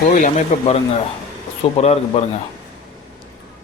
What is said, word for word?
கோவில் அமைப்பை பாருங்கள், சூப்பராக இருக்குது பாருங்கள்.